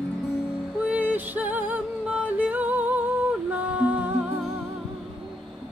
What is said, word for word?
为什么流浪？